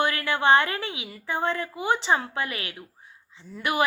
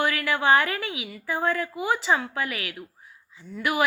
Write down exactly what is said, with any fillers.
కోరిన వారిని ఇంతవరకు చంపలేదు. అందువల్ల